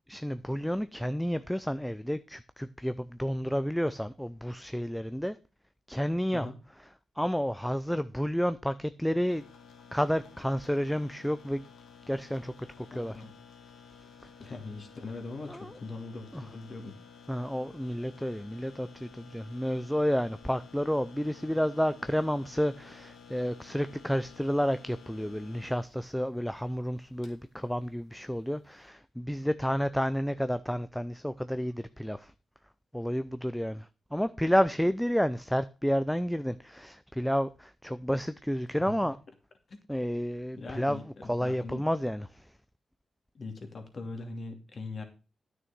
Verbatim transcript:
Şimdi bulyonu kendin yapıyorsan evde küp küp yapıp dondurabiliyorsan o buz şeylerinde kendin Hı yap. hı. Ama o hazır bulyon paketleri kadar kanserojen bir şey yok ve gerçekten çok kötü kokuyorlar. Yani hiç denemedim ama çok kullanıldığını biliyorum. Ha, o millet öyle. Millet atıyor tutuyor. Mevzu o yani. Farkları o. Birisi biraz daha kremamsı, e, sürekli karıştırılarak yapılıyor böyle. Nişastası böyle hamurumsu böyle bir kıvam gibi bir şey oluyor. Bizde tane tane ne kadar tane tanesi o kadar iyidir pilav. Olayı budur yani. Ama pilav şeydir yani sert bir yerden girdin. Pilav çok basit gözükür ama e, pilav Yani kolay ben hani yapılmaz yani. ilk etapta böyle hani en